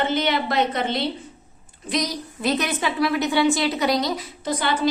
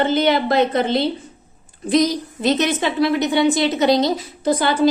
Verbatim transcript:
कर ली F by कर ली we we के रिस्पेक्ट में भी डिफरेंशिएट करेंगे तो साथ में